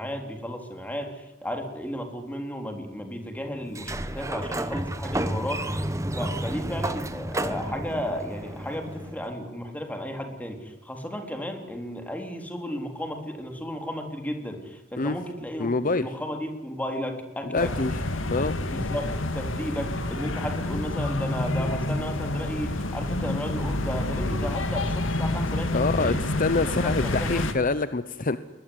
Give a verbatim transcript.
سماعات، بيخلّص سماعات، عارف إيه اللي مطلوب منه، ما بي ما بيتجاهل المشتتات عشان يخلّص الحاجة اللي وراه. ف فدي فعلًا آآ حاجة يعني حاجة بتفرق عن المحترف عن أي حد تاني، خاصةً كمان إن أي سُبل المقاومة كتير إن سُبل المقاومة كتير جدًا، فأنت إمم، ممكن تلاقي الموبايل. المقاومة دي في موبايلك، أكلك، الأكل، آه. بالضبط، ترتيبك، إن أنت حتى تقول مثلًا ده أنا ده هاستنى مثلًا تلاقي عارف أنت لمّا يقعد يقول ده ده ده هابدأ الشوط الساعة خمسة باين. آه، تستنى ساعة الدحيح كان قال لك ما تستنى.